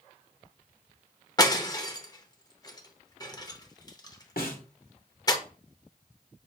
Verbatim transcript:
(no speech)